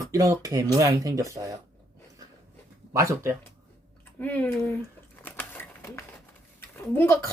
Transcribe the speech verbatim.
이렇게 모양이 생겼어요. 맛이 어때요? 음 뭔가